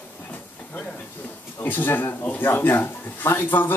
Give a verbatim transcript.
Ik zou zeggen, ja. ja. Maar ik wou wel